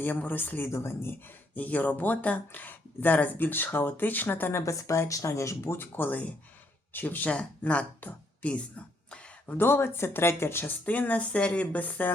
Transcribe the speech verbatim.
в своєму розслідуванні. Її робота зараз більш хаотична та небезпечна, ніж будь-коли. Чи вже надто пізно. «Вдовець» – це третя частина серії бестселерів